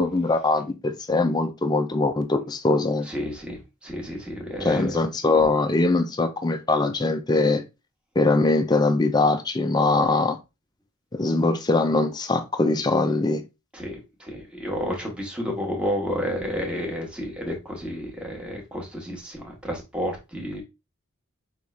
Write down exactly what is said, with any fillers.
Londra di per sé è molto molto molto costosa, eh. Sì, sì, sì, sì, sì, Cioè, nel eh, senso, io non so come fa la gente veramente ad abitarci, ma sborseranno un sacco di soldi. sì, sì. Io ci ho vissuto poco poco e sì, ed è così, è costosissimo. Trasporti.